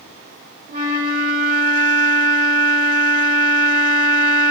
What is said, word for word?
(no speech)